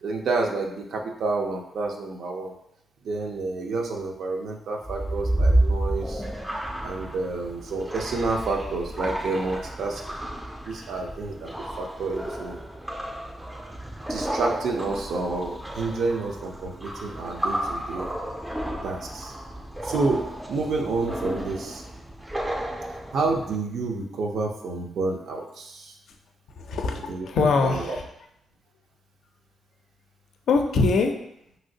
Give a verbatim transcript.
I think that's like the capital one. That's number one. Then uh, you have some environmental factors like noise and um, some personal factors like uh, multitasking. These are things that will factor into distracting us or hindering us from completing our day-to-day tasks. So, moving on from this, how do you recover from burnout? Do you recover from Wow. burnout? Okay.